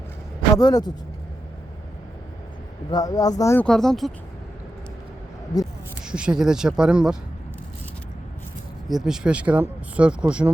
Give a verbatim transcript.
Ha böyle tut. Az daha yukarıdan tut. Bir, şu şekilde çeparim var. yetmiş beş gram surf kurşunum